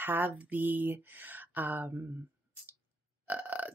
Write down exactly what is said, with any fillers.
have the um, uh,